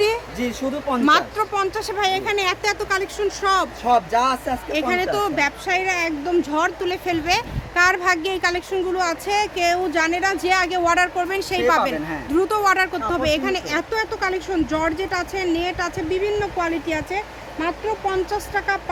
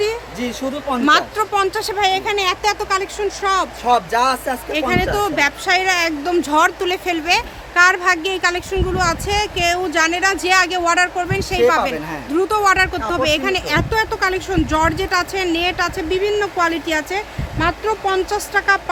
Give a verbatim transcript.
জি শুধু পঞ্চাশ, মাত্র পঞ্চাশ এ ভাই। এখানে এত এত কালেকশন সব সব যা আছে আজকে এখানে তো ব্যবসায়ীরা একদম ঝড় তুলে ফেলবে। কার ভাগ্যে এই কালেকশনগুলো আছে কেউ জানে না, যে আগে অর্ডার করবেন সেই পাবেন। দ্রুত অর্ডার করতে হবে। এখানে এত এত কালেকশন, জর্জেট আছে, নেট আছে, বিভিন্ন কোয়ালিটি আছে, মাত্র পঞ্চাশ টাকা।